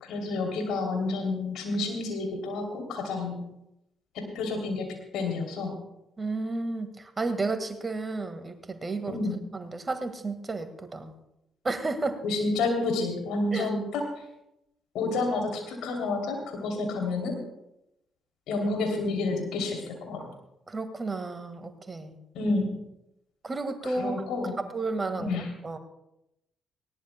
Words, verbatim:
그래서 여기가 완전 중심지이기도 하고 가장 대표적인 게 빅벤이어서 음. 아니 내가 지금 이렇게 네이버로 음. 찾아봤는데 사진 진짜 예쁘다. 진짜 예쁘지. 완전 딱 오자마자 도착하자마자 그곳에 가면은 영국의 분위기를 느낄 수 있을 것 같아. 그렇구나. 오케이. 음. 그리고 또 그러고 가볼 만한 곳. 음. 어.